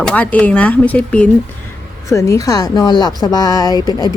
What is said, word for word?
วาดเองนะไม่ใช่ปริ้นส่วนนี้ค่ะนอนหลับสบายเป็นไอ